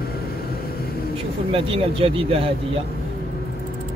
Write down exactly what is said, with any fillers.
شوفوا المدينة الجديدة هذه.